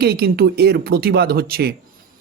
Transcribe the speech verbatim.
কিন্তু এর প্রতিবাদ হচ্ছে।